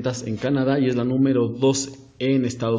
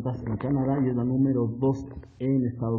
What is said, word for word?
en Canadá y es la número dos en Estados